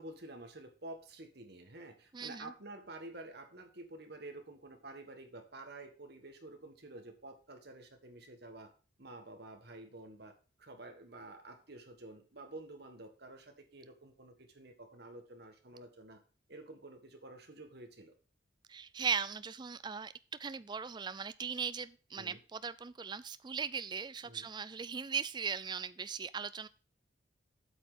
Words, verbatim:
বলছিলাম আসলে পপ স্মৃতি নিয়ে, হ্যাঁ? হুম, মানে হুম। আপনার পারিবারে আপনার কি পরিবারে এরকম কোনো পারিবারিক বা পাড়ায় পরিবেশ ওরকম ছিল যে পপ কালচার এর সাথে মিশে যাওয়া মা-বাবা, ভাই-বোন বা সবাই বা আত্মীয়স্বজন বা বন্ধু-বান্ধব কারো সাথে কি এরকম কোনো কিছু নিয়ে কখনো আলোচনা, সমালোচনা এরকম কোনো কিছু করার সুযোগ হয়েছিল? হ্যাঁ, আমরা যখন আ একটুখানি বড় হলাম মানে টিনেজ এ মানে হুম, পদার্পণ করলাম, স্কুলে গেলে হুম। সবসময় আসলে হিন্দি সিরিয়াল নিয়ে অনেক বেশি আলোচনা